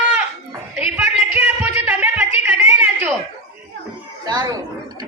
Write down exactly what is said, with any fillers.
Report લખી આપું છું, તમે પછી કઢાઈ લાવજો. સારું.